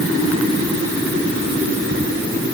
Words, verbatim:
(no speech)